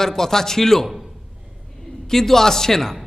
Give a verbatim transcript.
কথা ছিল কিন্তু আসছে না।